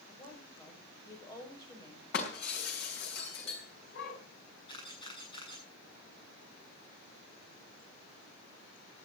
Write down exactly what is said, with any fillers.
One cup with old cement.